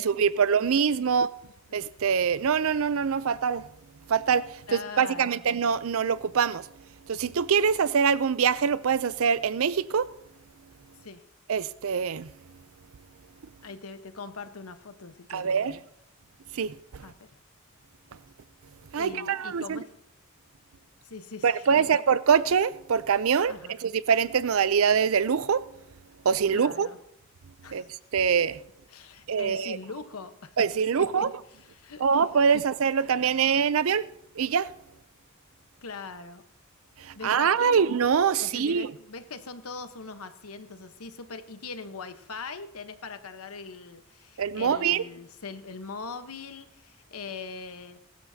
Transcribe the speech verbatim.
subir por lo mismo, este, no, no, no, no, no, fatal, fatal. Entonces, ah. básicamente no, no lo ocupamos. Entonces, si tú quieres hacer algún viaje, lo puedes hacer en México. Sí. Este... Ahí te, te comparto una foto. Si a ver. Sí. A ver. Ay, ¿qué tal? Sí, sí, bueno, sí, puede sí. ser por coche, por camión, ajá. en sus diferentes modalidades de lujo o sin lujo. Ajá. Este, eh, sin lujo. Pues sin lujo. O puedes hacerlo también en avión y ya. Claro. Ay, que, no, sí. Que, ves que son todos unos asientos así, súper, y tienen wifi, tenés para cargar el... El, el móvil. El, el móvil, eh,